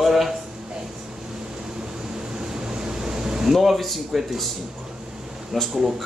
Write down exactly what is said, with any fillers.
Agora nove e cinquenta e cinco. Nós colocamos